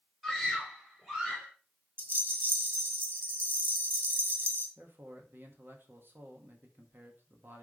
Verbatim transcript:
Therefore, the intellectual soul may be compared to the body